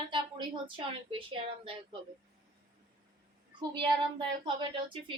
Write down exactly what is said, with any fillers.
কাপড়ই হচ্ছে অনেক বেশি আরামদায়ক হবে, খুবই আরামদায়ক হবে। এটা হচ্ছে